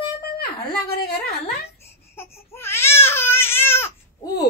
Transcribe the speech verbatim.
हल्ला गरेर हल्ला ऊ